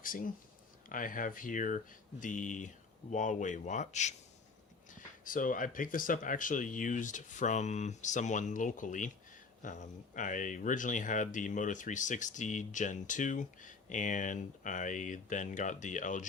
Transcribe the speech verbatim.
I have here the Huawei watch. So I picked this up actually used from someone locally. Um, I originally had the Moto three sixty Gen two, and I then got the L G